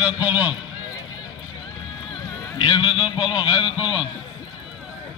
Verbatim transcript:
Polvon. Evriddin Polvon, G'ayrat Polvon.